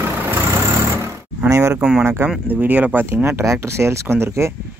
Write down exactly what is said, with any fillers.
அனைவருக்கும் வணக்கம். இந்த வீடியோவில் பார்த்தீங்கன்னா டிராக்டர் சேல்ஸ்க்கு வந்திருக்கு.